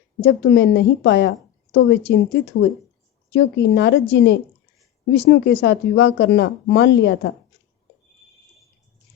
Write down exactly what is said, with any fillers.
जब तुम्हें नहीं पाया तो वे चिंतित हुए, क्योंकि नारद जी ने विष्णु के साथ विवाह करना मान लिया था।